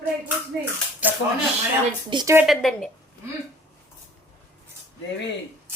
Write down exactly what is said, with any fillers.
దిష్టి పెట్టద్దండి దేవి.